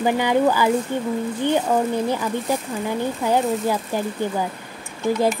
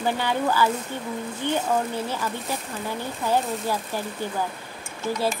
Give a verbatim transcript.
बना रही हूँ आलू की भुंजी और मैंने अभी तक खाना नहीं खाया रोज़ अफ्तारी के बाद। तो जैसे